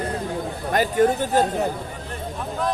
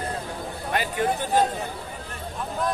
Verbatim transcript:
ভাই কেউ যদি